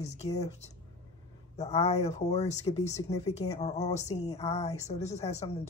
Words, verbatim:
gift. The eye of Horus could be significant, or all-seeing eye. So this has something to